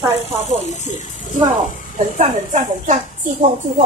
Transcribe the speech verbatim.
再划破一次，希望哦，很赞很赞很赞，刺痛刺痛。